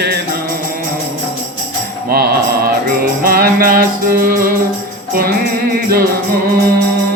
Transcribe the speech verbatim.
మారు మనసు పొందుము.